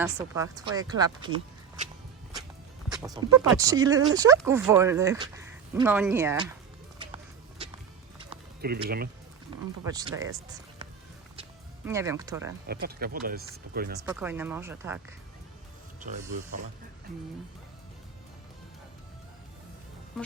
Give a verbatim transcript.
na supach, twoje klapki. Popatrz, ile leżaków wolnych. No nie. Który bierzemy? Popatrz, ile jest. Nie wiem, który. Ale patrz, jaka woda jest spokojna. Spokojne morze, tak. Wczoraj były fale. Hmm.